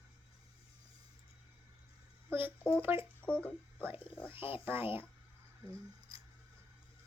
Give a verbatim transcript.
우리 꼬불꼬불 해봐요. 음.